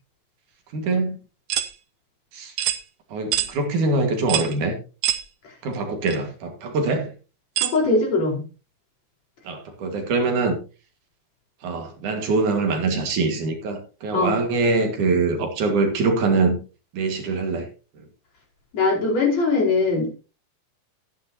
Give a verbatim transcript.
근데 어, 그렇게 생각하니까 좀 어렵네. 그럼 바꿀게 나. 바, 바꿔도 돼? 바꿔도 되지 그럼. 아, 바꿔도 돼. 그러면은 어, 난 좋은 왕을 만날 자신이 있으니까 그냥 어. 왕의 그 업적을 기록하는 내시를 할래. 나도 맨 처음에는